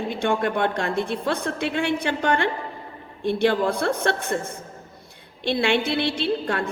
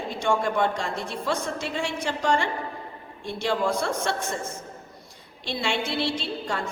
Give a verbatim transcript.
we talk about Gandhiji first Satyagraha in Champaran, India was a success. In nineteen eighteen, Gandhi